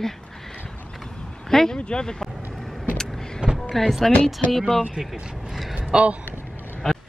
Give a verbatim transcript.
Hey. Let me drive the car. Guys, let me tell you about. Oh.